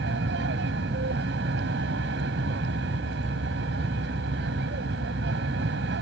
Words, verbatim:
(no speech)